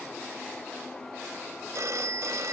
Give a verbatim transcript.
(no speech)